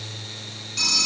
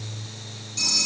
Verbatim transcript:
(no speech)